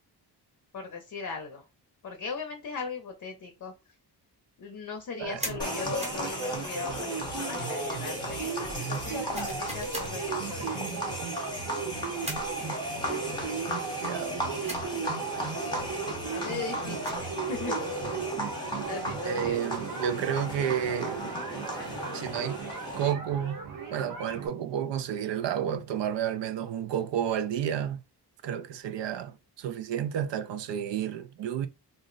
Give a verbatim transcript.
por decir algo. Porque obviamente es algo hipotético. No sería solo yo, no hubiera otra persona que eh, yo creo que si no hay coco, bueno, con el coco puedo conseguir el agua, tomarme al menos un coco al día, creo que sería suficiente hasta conseguir lluvia.